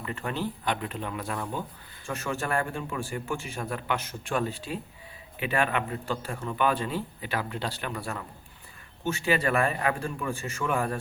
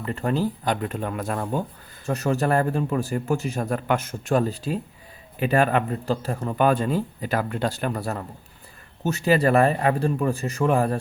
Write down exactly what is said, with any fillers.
Update হয়নি, update হলে আমরা জানাবো। যশোর জেলায় আবেদন পড়েছে পঁচিশ হাজার পাঁচশো চুয়াল্লিশটি, এটার আপডেট তথ্য এখনও পাওয়া যায়নি, এটা আপডেট আসলে আমরা জানাবো। কুষ্টিয়া জেলায় আবেদন পড়েছে ষোলো হাজার